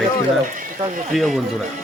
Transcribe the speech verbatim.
প্রিয় বন্ধুরা,